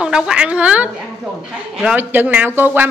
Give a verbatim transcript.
con đâu có ăn hết. Rồi chừng nào cô qua